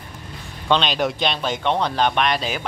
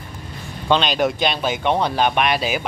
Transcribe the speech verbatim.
Con này được trang bị cấu hình là ba đĩa